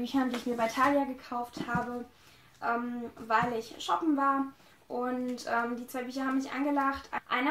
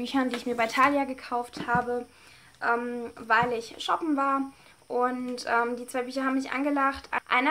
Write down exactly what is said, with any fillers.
Büchern, die ich mir bei Thalia gekauft habe, ähm, weil ich shoppen war. Und ähm, die zwei Bücher haben mich angelacht. Einer